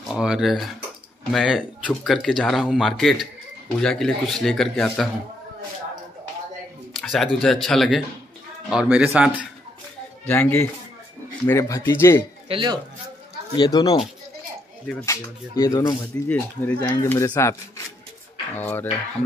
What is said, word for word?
और मैं छुप करके जा रहा हूँ मार्केट, पूजा के लिए कुछ लेकर के आता हूँ, शायद उसे अच्छा लगे। और मेरे साथ जाएंगे मेरे भतीजे, ये दोनों ये दोनों भतीजे मेरे जाएंगे मेरे साथ। और हम